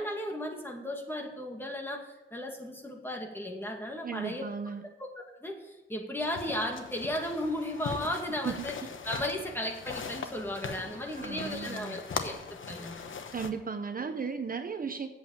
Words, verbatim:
அதனாலே ஒரு மாரி சந்தோஷமா இருக்கு. உடலெல்லாம் நல்லா சுறுசுறுப்பா இருக்கு இல்லைங்களா? அதனால நான் பழைய கண்டிப்பாங்க. போட்டோஸ வந்து எப்படியாவது யாரும் தெரியாதவங்க மூலியமாவது நான் வந்து மெமரீஸ கலெக்ட் பண்ணிக்கிறேன்னு சொல்லுவாங்கல்ல. அந்த மாரி நினைவுகள நான் வந்து எடுத்துப்பேங்க. கண்டிப்பாங்க. அதாவது நெறைய விஷயம்